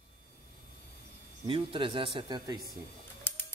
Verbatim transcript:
mil trezentos e setenta e cinco.